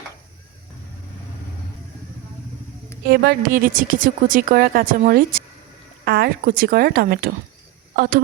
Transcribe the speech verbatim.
এবার দিয়ে দিচ্ছি কিছু কুচি করা কাঁচামরিচ আর কুচি করা টমেটো অথবা